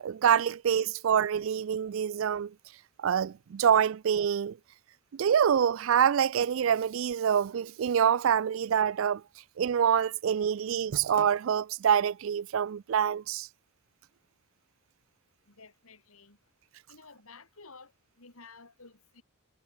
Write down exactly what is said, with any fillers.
garlic paste for relieving these um, uh, joint pain. Do you have like any remedies uh, with- in your family that uh, involves any leaves or herbs directly from plants? Definitely. In our backyard, we have tulsi.